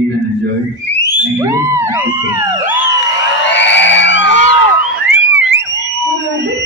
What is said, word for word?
and enjoy. Thank you. Thank you so much.